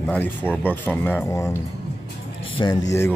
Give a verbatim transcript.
ninety-four bucks on that one. San Diego